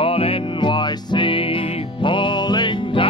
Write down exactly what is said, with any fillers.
on N Y C falling down.